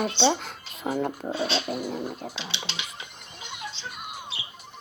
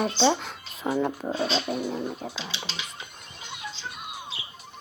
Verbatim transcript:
Sonra böyle benim yanıma geldi.